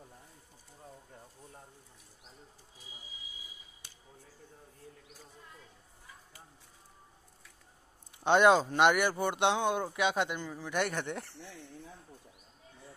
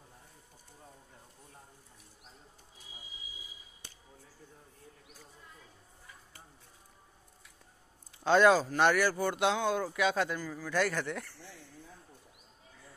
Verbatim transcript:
इसको पूरा हो गया, फूल आ गया, चालीस का फूल आ गया, वो लेके जाओ, ये लेके जाओ तो आ जाओ। नारियल फोड़ता हूँ और क्या खाते? मिठाई खाते?